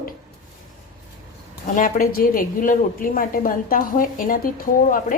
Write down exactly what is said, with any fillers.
અને આપણે જે રેગ્યુલર રોટલી માટે બનતા હોય એનાથી થોડું આપણે